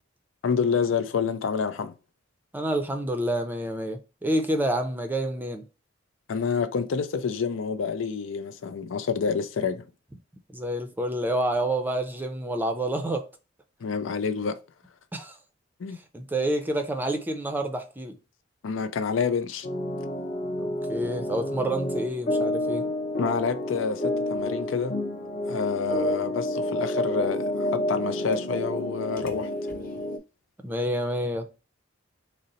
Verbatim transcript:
الحمد لله زي الفل. انت عامل ايه يا محمد؟ انا الحمد لله مية مية. ايه كده يا عم، جاي منين؟ انا كنت لسه في الجيم اهو، بقالي مثلا عشر دقايق لسه راجع. زي الفل. اوعى يابا بقى الجيم والعضلات. عيب عليك بقى. انت ايه كده، كان عليك ايه النهارده؟ احكيلي. انا كان عليا بنش. اوكي، طب اتمرنت ايه؟ مش عارف ايه. انا لعبت ست تمارين كده. آه بس وفي الاخر آه، قعدت على المشاية شوية وروحت. مية مية.